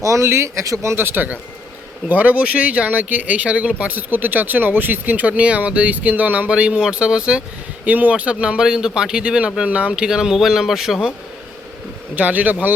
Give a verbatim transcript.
Only একশো পঞ্চাশ টাকা। ঘরে বসেই যারা নাকি এই শাড়িগুলো পারচেস করতে চাচ্ছেন অবশ্যই স্ক্রিনশট নিয়ে আমাদের স্ক্রিন দেওয়া নাম্বারে ইমো হোয়াটসঅ্যাপ আছে, ইমো হোয়াটসঅ্যাপ নাম্বারে কিন্তু পাঠিয়ে দেবেন আপনার নাম, ঠিকানা, মোবাইল নাম্বার সহ, যার যেটা ভালো